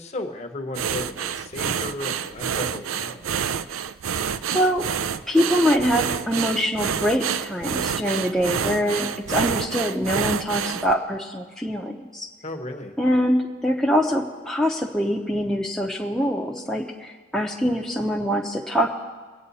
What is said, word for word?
so everyone feels safer and less overwhelmed? Well, people might have emotional break times during the day where it's understood no one talks about personal feelings. Oh, really? And there could also possibly be new social rules, like asking if someone wants to talk